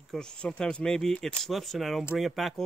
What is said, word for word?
because sometimes maybe it slips and I don't bring it back over.